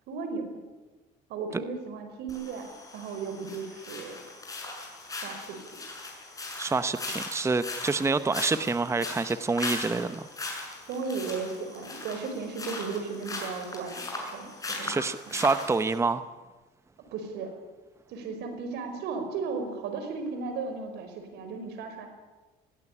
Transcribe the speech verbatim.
如果你呃我平时喜欢听音乐，然后要不就是刷视频。刷视频是就是那种短视频吗？还是看一些综艺之类的呢？综艺我也喜欢，短视频是就是一个时间比较短的。是刷抖音吗？不是，就是像 B 站这种这种好多视频平台都有那种短视频啊，就是你刷刷。